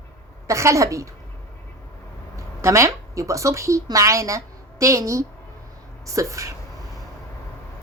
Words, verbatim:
دخلها بايده. تمام؟ يبقى صبحي معانا تاني صفر.